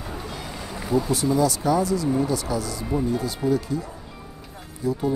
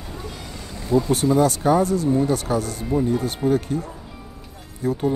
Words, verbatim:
Vou por cima das casas, muitas casas bonitas por aqui. Eu tô